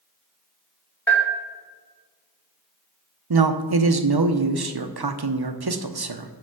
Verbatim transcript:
No, it is no use your cocking your pistol, sir.